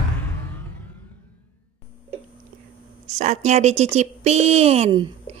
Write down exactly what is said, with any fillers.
Saatnya dicicipin.